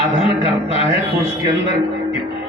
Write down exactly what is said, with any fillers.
साधन करता है तो उसके अंदर